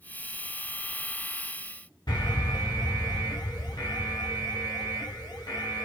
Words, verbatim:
(no speech)